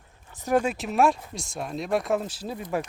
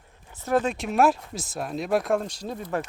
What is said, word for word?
Sırada kim var? Bir saniye bakalım şimdi bir bak.